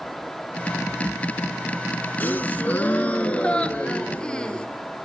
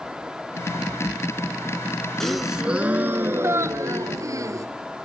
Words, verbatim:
(no speech)